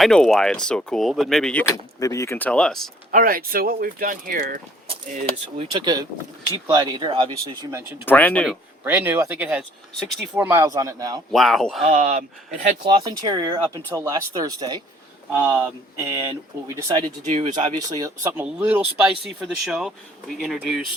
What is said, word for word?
I know why it's so cool, but maybe you can maybe you can tell us. All right, so what we've done here is we took a Jeep Gladiator, obviously, as you mentioned. Brand new. Brand new. I think it has sixty-four miles on it now. Wow. Um, it had cloth interior up until last Thursday. Um, and what we decided to do is obviously something a little spicy for the show. We introduced